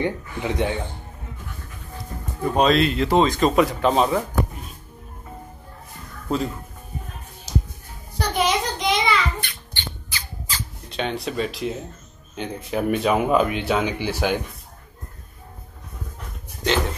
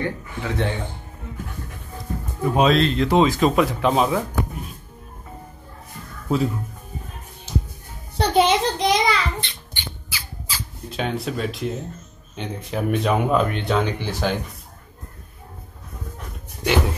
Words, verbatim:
डर जाएगा। तो भाई ये तो इसके ऊपर झपटा मार रहा है। वो देखो चैन से बैठी है। ये देखिए अब मैं जाऊंगा, अब ये जाने के लिए शायद।